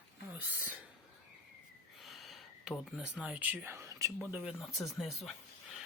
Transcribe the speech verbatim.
Ось тут, не знаю, чи, чи буде видно це знизу.